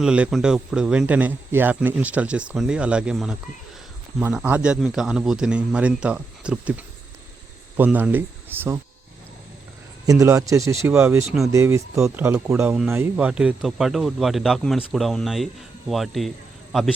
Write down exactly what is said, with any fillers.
లేకుంటే ఇప్పుడు వెంటనే ఈ యాప్ని ఇన్స్టాల్ చేసుకోండి. అలాగే మనకు మన ఆధ్యాత్మిక అనుభూతిని మరింత తృప్తి పొందండి. సో ఇందులో వచ్చేసి శివ విష్ణు దేవి స్తోత్రాలు కూడా ఉన్నాయి. వాటితో పాటు వాటి డాక్యుమెంట్స్ కూడా ఉన్నాయి. వాటి